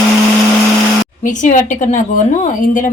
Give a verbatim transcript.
mixie పట్టుకున్న గోను ఇందులో